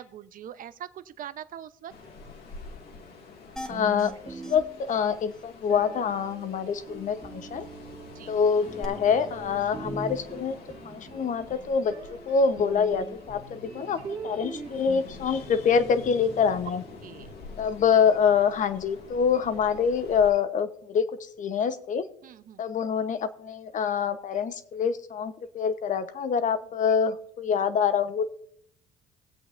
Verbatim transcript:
गूंजी हो, ऐसा कुछ गाना था उस वक़्त? अ, उस वक़्त अ, एक बार हुआ था हमारे स्कूल में फंक्शन, जी। तो क्या है अ, हमारे स्कूल में जब फंक्शन हुआ था तो बच्चों को बोला गया था कि आप सभी को ना अपने पेरेंट्स के लिए एक सॉन्ग प्रिपेयर करके लेकर आना है। ओके। तब अ, हाँ जी, तो हमारे अ अ, मेरे कुछ सीनियर्स थे, हुँ, हुँ। तब उन्होंने अपने अ, पेरेंट्स के लिए सॉन्ग प्रिपेयर करा था। अगर आपको याद आ रहा हो